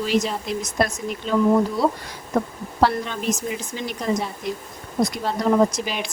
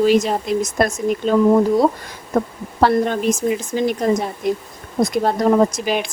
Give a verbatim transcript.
हो ही जाते हैं, बिस्तर से निकलो मुँह धो तो पंद्रह बीस मिनट इसमें निकल जाते हैं। उसके बाद दोनों बच्चे बैठ